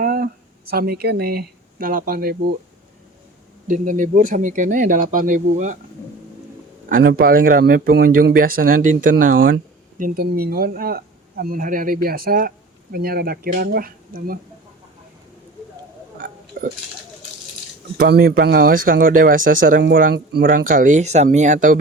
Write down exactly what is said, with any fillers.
sami kene delapan ribu. Dinten libur sami kene delapan ribu Kak. Anu paling rame pengunjung biasanya dinten naon? Dinten Minggon ah, amun hari-hari biasa nya rada kirang lah mah. Pami pangaos kanggo dewasa sareng murang murang kali sami atau